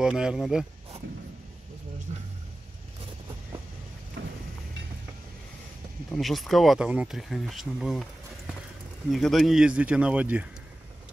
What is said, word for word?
Наверное, да? Возможно. Там жестковато внутри, конечно, было. Никогда не ездите на воде.